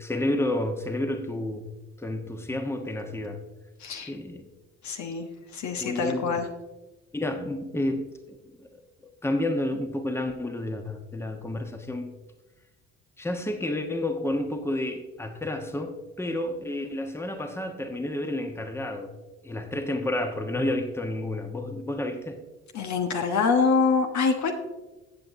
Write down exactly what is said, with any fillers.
Celebro, celebro tu, tu entusiasmo y tenacidad. Eh, Sí, sí, sí, Muy tal bien. cual. Mira, eh, cambiando un poco el ángulo de la, de la conversación, ya sé que vengo con un poco de atraso, pero eh, la semana pasada terminé de ver El Encargado, en las tres temporadas, porque no había visto ninguna. ¿Vos, vos la viste? El encargado. Ay, ¿cuál?